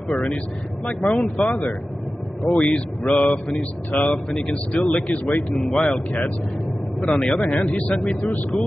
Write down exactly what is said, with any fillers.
And he's like my own father. Oh, he's rough and he's tough and he can still lick his weight in wildcats. But on the other hand, he sent me through school